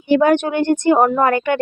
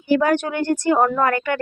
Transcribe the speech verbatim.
এবার চলে এসেছি অন্য আরেকটা